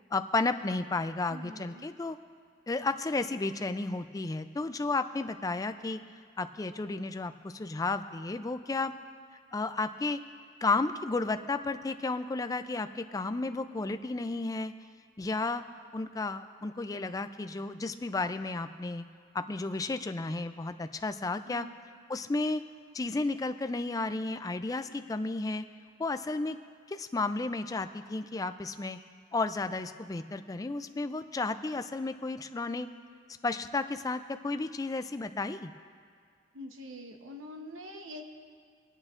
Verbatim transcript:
अ, पनप नहीं पाएगा आगे चल के तो अ, अक्सर ऐसी बेचैनी होती है। तो जो आपने बताया कि आपकी एचओडी ने जो आपको सुझाव दिए वो क्या अ, आपके काम की गुणवत्ता पर थे? क्या उनको लगा कि आपके काम में वो क्वालिटी नहीं है या उनका उनको ये लगा कि जो जिस भी बारे में आपने आपने जो विषय चुना है बहुत अच्छा-सा, क्या उसमें चीज़ें निकल कर नहीं आ रही हैं, आइडियाज़ की कमी है? वो असल में किस मामले में चाहती थीं कि आप इसमें और ज़्यादा इसको बेहतर करें? उसमें वो चाहती असल में कुछ उन्होंने स्पष्टता के साथ क्या कोई भी चीज़ ऐसी बताई? जी, उन्होंने ये